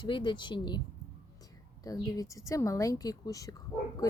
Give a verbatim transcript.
вийде чи ні. Так, дивіться, це маленький кущик